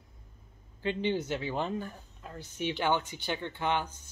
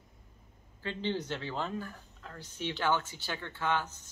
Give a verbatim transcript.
Good news, everyone. I received Alexey Chekhar costs